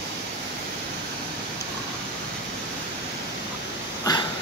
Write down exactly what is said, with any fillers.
(no speech)